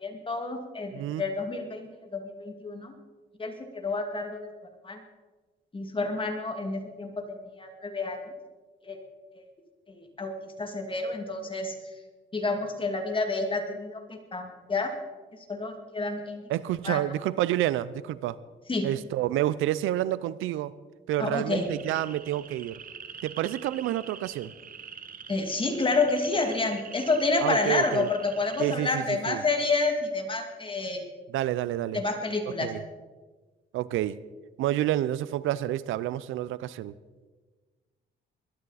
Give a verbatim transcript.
en- Mm, del dos mil veinte al dos mil veintiuno y él se quedó a cargo de su hermano. Y su hermano en ese tiempo tenía nueve años, él es eh, autista severo, entonces digamos que la vida de él ha tenido que cambiar, que solo quedan él y su Escucha, hermano. disculpa Juliana, disculpa. Sí, Esto, me gustaría seguir hablando contigo, pero oh, ok. realmente ya me tengo que ir. ¿Te parece que hablemos en otra ocasión? Eh, sí, claro que sí, Adrián. Esto tiene Ah, para ok, ok. largo porque podemos Sí, sí, sí, hablar sí, de más sí. series y de más, eh, Dale, dale, de más dale. Ok, películas. ok. Bueno, Juliana, entonces fue un placer, ¿viste? Hablamos en otra ocasión.